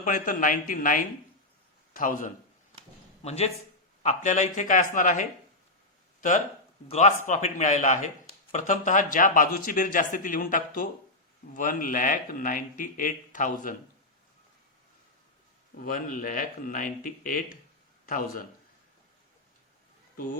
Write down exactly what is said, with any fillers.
पण येतं ninety nine thousand. म्हणजेच आपल्याला इथे काय असणार आहे तर ग्रॉस प्रॉफिट मिळालेला आहे. प्रथमतः ज्या बाजूची बेरीज जास्त ती लिहून टाकतो, one lakh ninety eight thousand one lakh ninety eight thousand two